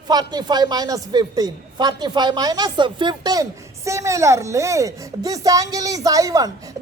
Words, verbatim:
forty-five minus fifteen. forty-five minus fifteen. Similarly, this angle is I one.